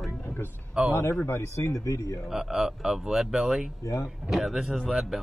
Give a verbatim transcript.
Because oh. not everybody's seen the video. Uh, uh, of Leadbelly? Yeah. Yeah, this is Leadbelly.